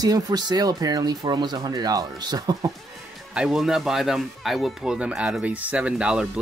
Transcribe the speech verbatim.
see them for sale apparently for almost a hundred dollars. So I will not buy them. I will pull them out of a seven dollar